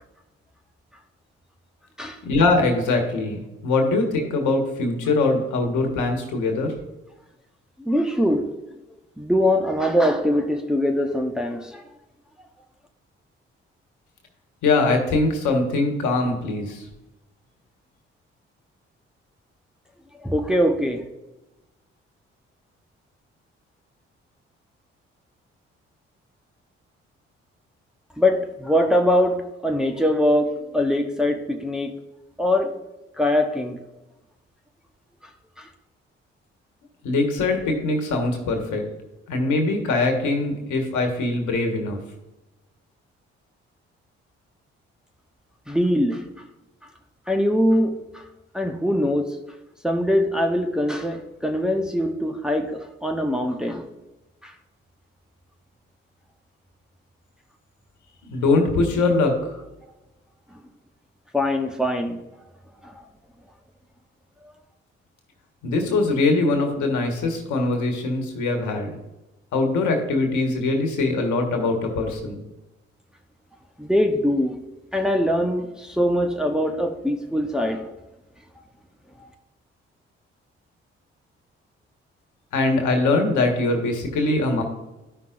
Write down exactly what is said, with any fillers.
Yeah, exactly. What do you think about future or outdoor plans together? We should do on another activities together sometimes. Yeah, I think something calm, please. Okay, okay. But what about a nature walk, a lakeside picnic, or kayaking? Lakeside picnic sounds perfect, and maybe kayaking if I feel brave enough. Deal. And you, and who knows, some days I will conv- convince you to hike on a mountain. Don't push your luck. Fine, fine. This was really one of the nicest conversations we have had. Outdoor activities really say a lot about a person. They do. And I learn so much about a peaceful side. And I learned that you are basically a, mou-